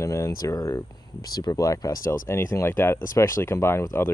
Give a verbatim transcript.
cinnamons or super black pastels, anything like that, especially combined with other